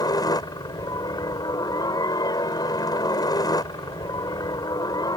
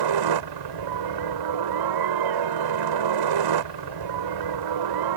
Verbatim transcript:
(no speech)